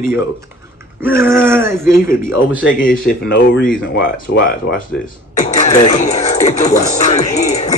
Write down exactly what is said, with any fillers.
video. He's gonna be overshaking his shit for no reason. Watch, watch, watch this. Watch.